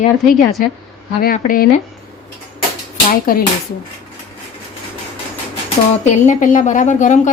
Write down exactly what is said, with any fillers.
તૈયાર થઈ ગયા છે. હવે આપણે એને ફ્રાય કરી લઈશું. તો તેલને પહેલાં બરાબર ગરમ